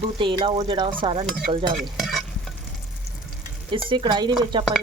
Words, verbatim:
ਤੇਲ ਆ ਉਹ ਜਿਹੜਾ ਉਹ ਸਾਰਾ ਨਿਕਲ ਜਾਵੇ। ਇਸੇ ਕੜਾਈ ਦੇ ਵਿੱਚ ਆਪਾਂ